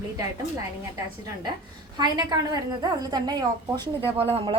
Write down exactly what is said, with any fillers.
Complete ആയിട്ടും lining attached ഉണ്ട്. ഹൈനെക്കാണ് വരുന്നത്. അതിൽ തന്നെ യോക്ക് പോർഷൻ ഇതേപോലെ നമ്മൾ